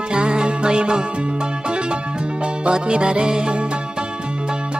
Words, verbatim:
تنهای ما باد میبره